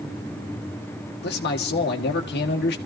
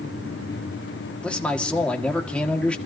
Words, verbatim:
Bless my soul, I never can understand.